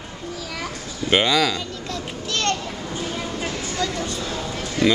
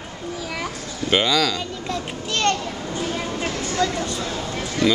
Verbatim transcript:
Да?